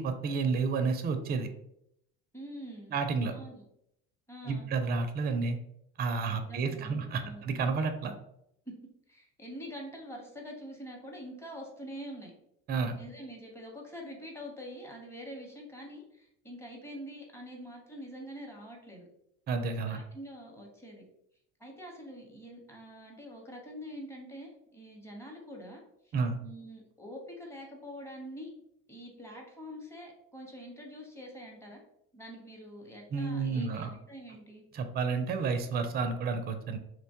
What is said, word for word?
కొత్తయేం లేవు అనేసి వచ్చేది. హ్మ్. స్టార్టింగ్‌లో. అవును. ఆ! ఇప్పుడది రావట్లేదండి. ఆ! ఆ పేజ్ కన అసలు అది కనపడట్లా. ఎన్ని గంటలు వరుసగా చూసినా కూడా ఇంకా వస్తూనే ఉన్నాయి. ఆ! నిజమే మీరు చెప్పేది. ఒక్కొక్కసారి రిపీట్ అవుతాయి. అది వేరే విషయం. కానీ ఇంక అయిపోయింది అనేది మాత్రం నిజంగానే రావట్లేదు. అదే కదా! స్టార్టింగ్‌లో వచ్చేది. అయితే అసలు ఎన్ ఆహ్, అంటే ఒక రకంగా ఏంటంటే ఈ జనాలు కూడా ఆ! హ్మ్. ఓపిక లేకపోవడాన్ని ఈ ప్లాట్‌ఫార్మ్సే కొంచెం ఇంట్రొడ్యూస్ చేసాయంటారా? దానికి మీరు ఎట్లా హ్మ్. ఏంటి ఆహ్, అభిప్రాయం ఏంటి? చెప్పాలంటే వైస్ వర్సా అని కూడా అనుకోవచ్చండి.